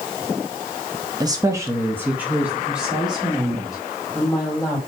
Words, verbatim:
Especially as you chose the precise moment when my love